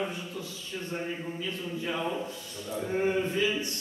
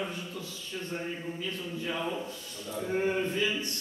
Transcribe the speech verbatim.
że to się za niego nie działo, no tak. Więc